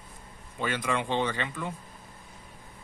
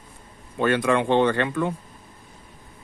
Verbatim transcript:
Voy a entrar a un juego de ejemplo.